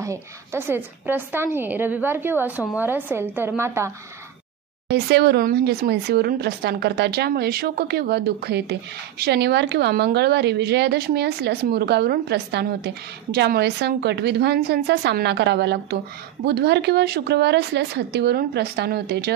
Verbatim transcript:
आहे. तसेच प्रस्थान हे रविवार किंवा सोमवार असेल तर माता म्हैसेवरून म्हणजेच म्हैसीवरून प्रस्थान करतात, ज्यामुळे शोक किंवा दुःख येते. शनिवार किंवा मंगळवारी विजयादशमी असल्यास मुरगावरून प्रस्थान होते, ज्यामुळे संकट विध्वंसांचा सामना करावा लागतो. बुधवार किंवा शुक्रवार असल्यास हत्तीवरून प्रस्थान होते.